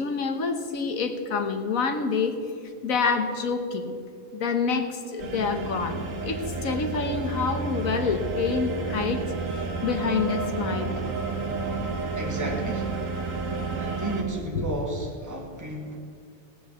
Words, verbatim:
You never see it coming. One day they are joking, the next they are gone. It's terrifying how well pain hides behind a smile. Exactly. I think it's because our people